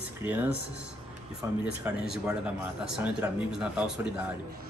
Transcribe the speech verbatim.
Crianças e famílias carentes de Borda da Mata. Ação entre amigos, Natal solidário.